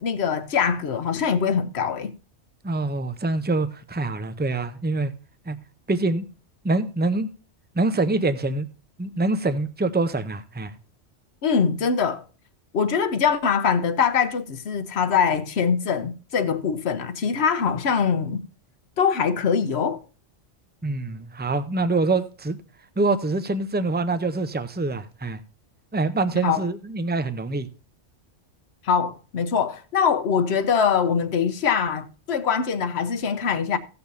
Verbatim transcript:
那个价格好像也不会很高诶。哦，这样就太好了，对啊，因为哎，毕竟能能能省一点钱，能省就多省啊，哎，嗯，真的，我觉得比较麻烦的大概就只是差在签证这个部分啊，其他好像都还可以哦。嗯，好，那如果说只如果只是签证的话，那就是小事啊，哎，哎，办签是好。应该很容易，好，没错。那我觉得我们等一下最关键的还是先看一下